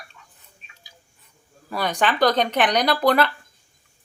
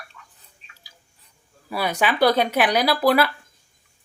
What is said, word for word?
โอ้ยสามตัวแข็งๆเลยเนาะปูเนาะ